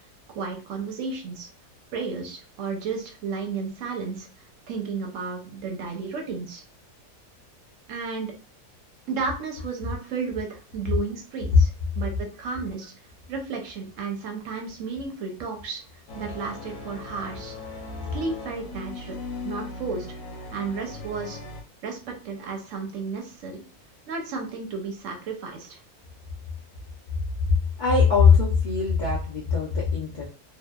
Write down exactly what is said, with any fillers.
Quiet conversations, prayers, or just lying in silence thinking about the daily routines. And darkness was not filled with glowing screens, but with calmness, reflection, and sometimes meaningful talks that lasted for hours. Sleep felt natural, not forced, and rest was respected as something necessary, not something to be sacrificed. I also feel that without the internet,